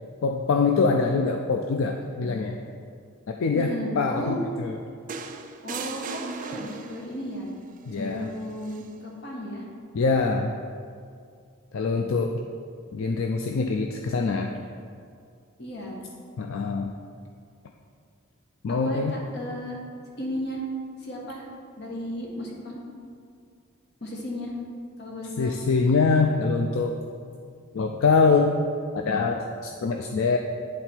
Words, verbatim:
Popang itu ada juga, pop juga bilangnya. Tapi dia hmm. pang gitu. Oh, ini ya. Ya. Kepang ya. Ya. Kalau untuk genre musiknya kayak gitu ke sana. Iya. Heeh. Mau ya, uh, ininya siapa dari musik pang? Musisinya kalau Musisinya kalau untuk lokal ada Superman S D,